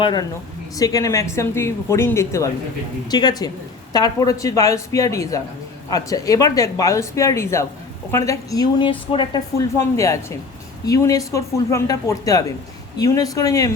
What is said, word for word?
অভয়ারণ্য, সেখানে ম্যাক্সিমাম তুই হরিণ দেখতে পাবি, ঠিক আছে। তারপর হচ্ছে বায়োস্ফিয়ার রিজার্ভ। আচ্ছা এবার দেখ বায়োস্ফিয়ার রিজার্ভ, ওখানে দেখ ইউনেস্কোর একটা ফুল ফর্ম দেওয়া আছে, ইউনেস্কোর ফুল ফর্মটা পড়তে হবে। ইউনেস্কোর যে